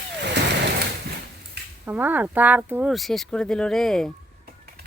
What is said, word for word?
আমার তার তুর শেষ করে দিল রে।